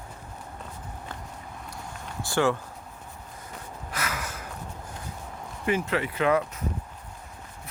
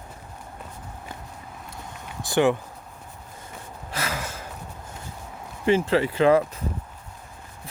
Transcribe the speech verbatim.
So, been pretty crap.